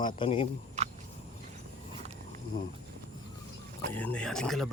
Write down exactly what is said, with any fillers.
Matanim. Hmm. Ayan na yung ating kalabasa.